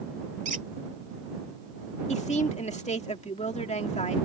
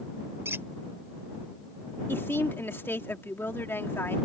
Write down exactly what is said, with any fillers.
He seemed in a state of bewildered anxiety.